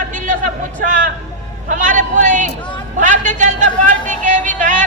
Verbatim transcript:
दिल्ली से पूछा, हमारे पूरे भारतीय जनता पार्टी के विधायक